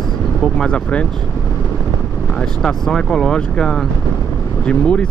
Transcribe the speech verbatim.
um pouco mais à frente, a estação ecológica de Murici.